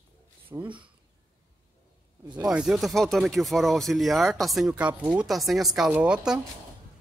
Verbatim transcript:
Ó, então tá faltando aqui o farol auxiliar, tá sem o capô, tá sem as calotas.